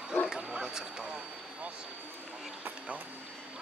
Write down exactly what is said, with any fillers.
Come on, that's a